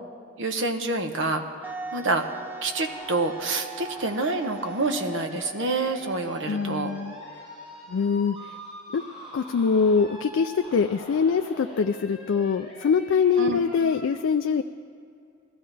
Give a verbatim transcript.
優先順位がまだきちっとできてないのかもしれないですね、そう言われうると。ん。うーん、なんかその、お聞きしてて、エスエヌエス だったりすると、そのタイミングうん。で優先順位